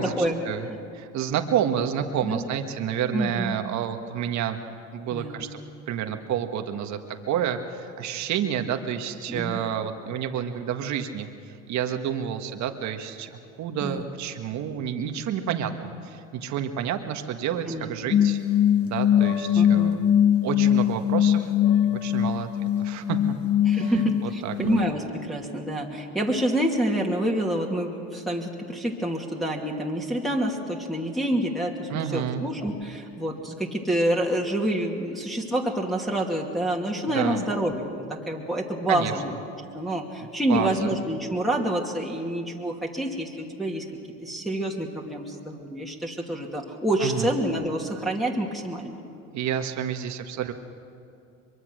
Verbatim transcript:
Такое. Слушайте, знакомо знакомо. Мгм. Знаете, наверное, Мгм. а, вот у меня было, Мгм. кажется, примерно полгода назад такое ощущение, да, то есть, Мгм. э, вот его не было никогда в жизни. Я задумывался, да, то есть откуда, М. почему, ни ничего не понятно. Ничего не понятно, что делать, как жить, да, то есть, э, очень много вопросов и очень мало ответов. Вот так вот. Понимаю вас прекрасно, да. Я бы еще, знаете, наверное, вывела, вот мы с вами все-таки пришли к тому, что да, не там не среда нас, точно не деньги, да, то есть мы все это Мгм. слушаем, вот, какие-то р- живые существа, которые нас радуют, да, но еще, наверное, Да, здоровье, вот такая, ба- это база, мне конечно, кажется, ну, вообще база. невозможно ничему радоваться и ничего хотеть, если у тебя есть какие-то серьезные проблемы со здоровьем. Я считаю, что тоже это очень Мгм. ценно, и надо его сохранять максимально. И я с вами здесь абсолютно